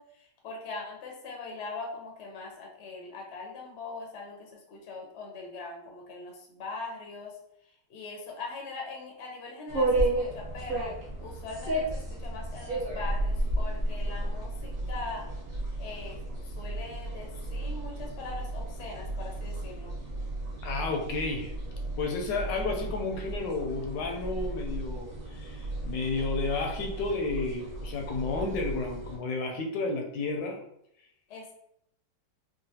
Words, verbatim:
porque antes se bailaba como que más, el, acá el dembow es algo que se escucha underground, como que en los barrios, y eso a, general, en, a nivel general se forty escucha, track pero usualmente se escucha más en los six zero. barrios, porque la música eh, suele decir muchas palabras obscenas, por así decirlo. Ah, ok. Pues es a- algo así como un género urbano medio, medio de bajito de, o sea, como underground, como de bajito de la tierra. Es